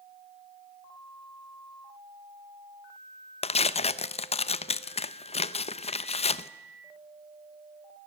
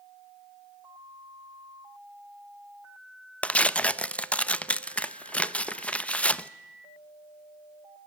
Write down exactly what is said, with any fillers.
(no speech)